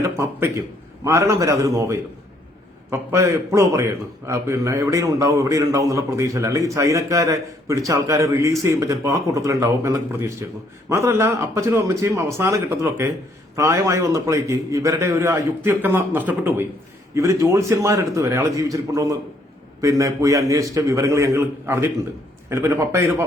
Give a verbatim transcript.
എന്റെ പപ്പയ്ക്കും മരണം വരെ അതൊരു നോവയായിരുന്നു. പപ്പ എപ്പോഴും പറയുന്നു പിന്നെ എവിടെയും ഉണ്ടാവും എവിടെയും ഉണ്ടാവും എന്നുള്ള പ്രതീക്ഷയില്ല, അല്ലെങ്കിൽ ചൈനക്കാരെ പിടിച്ച ആൾക്കാരെ റിലീസ് ചെയ്യുമ്പോൾ ചിലപ്പോൾ ആ കൂട്ടത്തിലുണ്ടാവും എന്നൊക്കെ പ്രതീക്ഷിച്ചിരുന്നു. മാത്രമല്ല അപ്പച്ചനും അമ്മച്ചിയും അവസാന ഘട്ടത്തിലൊക്കെ പ്രായമായി വന്നപ്പോഴേക്ക് ഇവരുടെ ഒരു യുക്തിയൊക്കെ നഷ്ടപ്പെട്ടു പോയി. ഇവർ ജ്യോത്സ്യന്മാരെടുത്ത് വരെ ആളെ ജീവിച്ചിരിപ്പുണ്ടോന്ന് പിന്നെ പോയി അന്വേഷിച്ച വിവരങ്ങൾ ഞങ്ങൾ അറിഞ്ഞിട്ടുണ്ട്. പിന്നെ പപ്പ